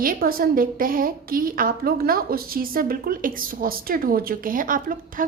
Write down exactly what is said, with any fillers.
ये पर्सन देखते हैं कि आप लोग ना उस चीज़ से बिल्कुल एग्जॉस्टेड हो चुके हैं, आप लोग थक